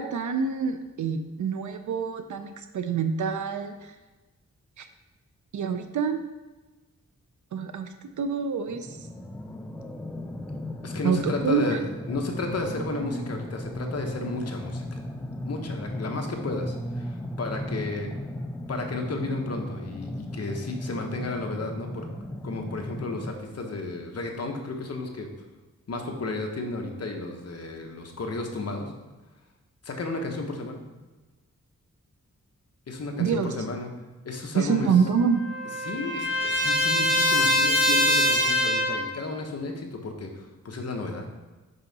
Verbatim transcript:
tan eh, nuevo, tan experimental. Y ahorita, a- ahorita todo es Es que no se trata autotune. de, no se trata de hacer buena música ahorita, se trata de hacer mucha música, mucha, la, la más que puedas, para que, para que no te olviden pronto y, y que sí se mantenga la novedad, ¿no? Por, como por ejemplo los artistas de reggaetón, que creo que son los que más popularidad tienen ahorita, y los de los corridos tumbados, sacan una canción por semana. Es una canción por Dios, semana. Esos es un álbumes, montón. sí, es, es- son muchísimas, tienen cientos de canciones ahorita y cada una es un éxito porque pues es la novedad.